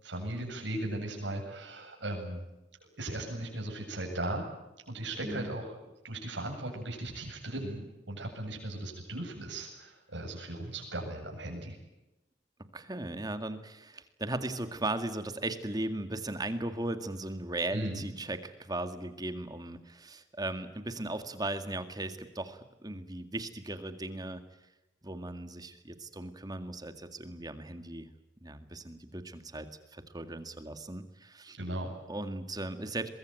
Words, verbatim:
Familienpflege, nenne ich's mal, ähm, ist erst mal nicht mehr so viel Zeit da und ich stecke halt auch durch die Verantwortung richtig tief drin und habe dann nicht mehr so das Bedürfnis, äh, so viel rumzugammeln am Handy. Okay, ja, dann dann hat sich so quasi so das echte Leben 'n bisschen eingeholt und so 'n Mhm. Reality-Check quasi gegeben, um, ähm, 'n bisschen aufzuweisen: „Ja, okay, es gibt doch irgendwie wichtigere Dinge, wo man sich jetzt drum kümmern muss, als jetzt irgendwie am Handy, ja, 'n bisschen die Bildschirmzeit vertrödeln zu lassen.“ Genau. Und, ähm, selbst